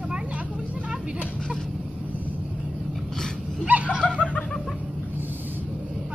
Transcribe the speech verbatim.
Banyak aku boleh nak habis dah.